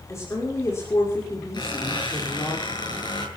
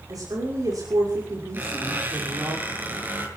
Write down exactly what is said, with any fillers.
As early as four fifty B C in North